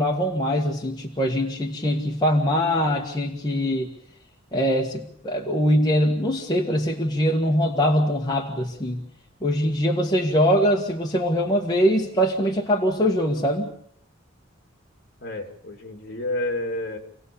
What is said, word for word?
demoravam mais, assim, tipo, a gente tinha que farmar, tinha que... É, se, o item, não sei, parecia que o dinheiro não rodava tão rápido assim. Hoje em dia você joga, se você morrer uma vez, praticamente acabou o seu jogo, sabe? É, hoje em dia é...